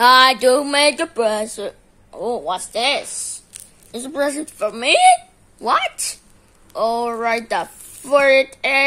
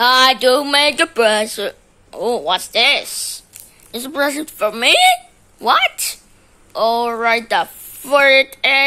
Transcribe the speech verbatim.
I do make a present. Oh, what's this? Is a present for me? What? Alright, the for it.